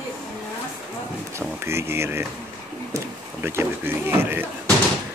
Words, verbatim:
sama piujere, udah cabai piujere.